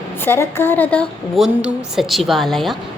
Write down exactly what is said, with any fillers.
ಸರಕಾರದ ಒಂದು ಸಚಿವಾಲಯ